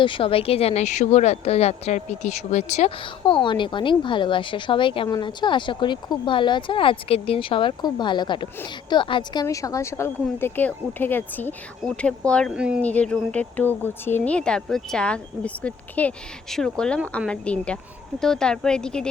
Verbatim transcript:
তো সবাইকে জানাই শুভরথযাত্রার প্রীতি শুভেচ্ছা ও অনেক অনেক ভালোবাসা। সবাই কেমন আছো? আশা করি খুব ভালো আছো আর আজকের দিন সবার খুব ভালো কাটুক। তো আজকে আমি সকাল সকাল ঘুম থেকে উঠে গেছি, উঠে পর নিজের রুমটা একটু গুছিয়ে নিয়ে তারপর চা বিস্কুট খেয়ে শুরু করলাম আমার দিনটা। তো তারপর এদিকে